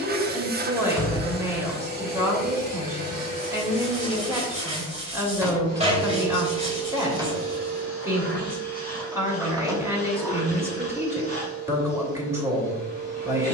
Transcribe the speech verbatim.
and toying with the males to draw the attention and win the affection of those of the opposite sex. Females are very and extremely strategic. Circle of control by